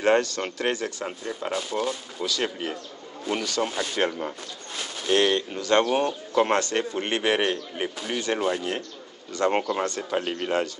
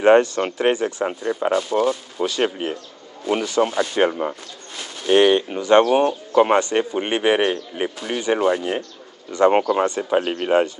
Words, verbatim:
Les villages sont très excentrés par rapport au chef-lieu où nous sommes actuellement. Et nous avons commencé pour libérer les plus éloignés. Nous avons commencé par les villages